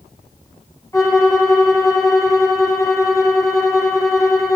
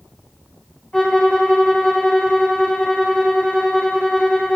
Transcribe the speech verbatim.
(no speech)